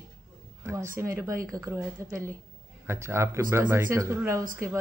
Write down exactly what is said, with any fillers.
वहाँ से मेरे भाई का करवाया था पहले। अच्छा, आपके भाई का रहा उसके बाद